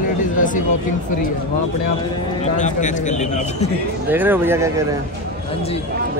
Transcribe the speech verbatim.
Ladies वैसे walking free है, वहाँ अपने आप डांस कर लेना। देख रहे हो भैया क्या कह रहे हैं? हाँ जी